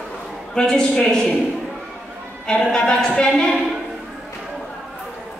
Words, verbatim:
Registration. Er, abaxpene?